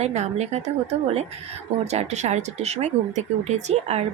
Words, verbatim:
তাই নাম লেখাতে হতো বলে ভোর চারটে সাড়ে চারটের সময় ঘুম থেকে উঠেছি। আর